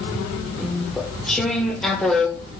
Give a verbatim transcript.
chewing apple